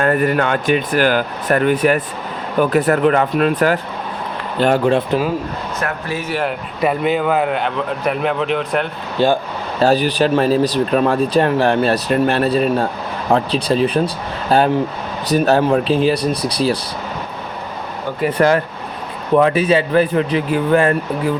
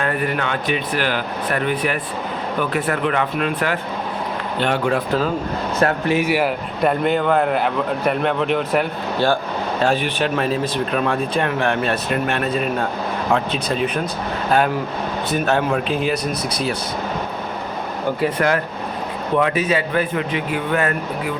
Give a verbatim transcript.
Manager in Orchids uh, Services. Okay, sir. Good afternoon, sir. Yeah, good afternoon. Sir, please uh, tell me your uh, tell me about yourself. Yeah, as you said, my name is Vikramaditya and I am an assistant manager in uh, Orchid Solutions. I am since I am working here since six years. Okay, sir. What is advice would you give and give